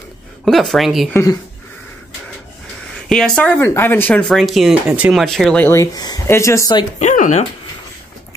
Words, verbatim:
We got Frankie. Yeah, sorry I haven't, I haven't shown Frankie too much here lately. It's just like, I don't know.